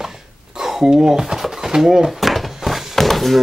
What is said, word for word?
Cool, cool. And then